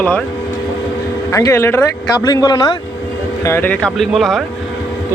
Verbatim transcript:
বলা হয়। আঙ্কেল এটারে কাপলিং বলে না? হ্যাঁ, এটাকে কাপলিং বলা হয়। তো